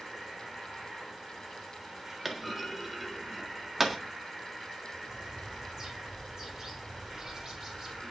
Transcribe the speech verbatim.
(no speech)